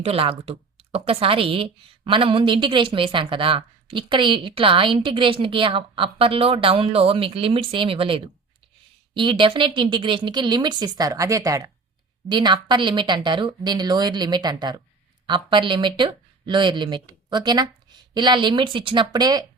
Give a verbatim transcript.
ఇటు లాగుతూ ఒక్కసారి మనం ముందు ఇంటిగ్రేషన్ వేసాం కదా, ఇక్కడ ఇట్లా ఇంటిగ్రేషన్కి అప్పర్లో డౌన్లో మీకు లిమిట్స్ ఏమి ఇవ్వలేదు. ఈ డెఫినెట్ ఇంటిగ్రేషన్కి లిమిట్స్ ఇస్తారు, అదే తేడా. దీన్ని అప్పర్ లిమిట్ అంటారు, దీన్ని లోయర్ లిమిట్ అంటారు. అప్పర్ లిమిట్, లోయర్ లిమిట్, ఓకేనా. ఇలా లిమిట్స్ ఇచ్చినప్పుడే